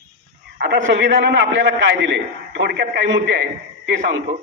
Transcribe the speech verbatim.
आता संविधानानं आपल्याला काय दिले, थोडक्यात काही मुद्दे आहेत ते सांगतो.